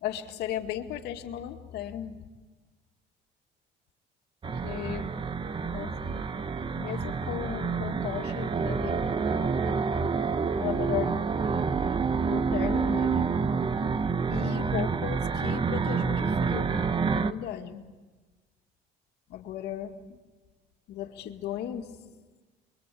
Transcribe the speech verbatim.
Acho que seria bem importante uma lanterna. Porque, nossa, mesmo com uma tocha, não é melhor lanterna mesmo. E roupas que protejam de frio, na verdade. Agora, as aptidões